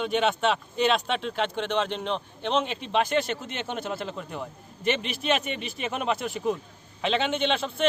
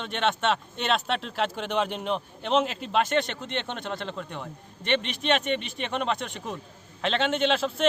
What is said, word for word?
যে রাস্তা এই রাস্তাটির কাজ করে দেওয়ার জন্য এবং একটি বাসের সেতু দিয়ে এখনও চলাচল করতে হয়। যে বৃষ্টি আছে বৃষ্টি এখনও বাসের সেতু। হাইলাকান্দি জেলার সবচেয়ে